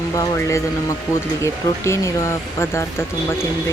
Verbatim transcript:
ತುಂಬ ಒಳ್ಳೆಯದು ನಮ್ಮ ಕೂದಲಿಗೆ. ಪ್ರೋಟೀನ್ ಇರುವ ಪದಾರ್ಥ ತುಂಬ ತಿನ್ನಬೇಕು.